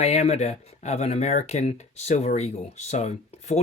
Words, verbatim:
diameter of an American silver eagle. So